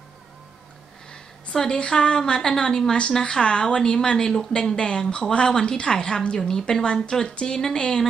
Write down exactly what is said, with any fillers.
สวัสดีค่ะมัด Anonymous นะคะวันนี้มาในลุคแดงๆเพราะว่าวันที่ถ่ายทำอยู่นี้เป็นวันตรุษจีนนั่นเองนะ